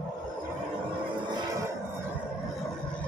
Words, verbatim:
(no speech)